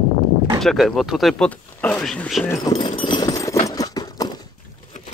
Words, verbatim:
Czekaj, bo tutaj pod... A, już nie przyjechał.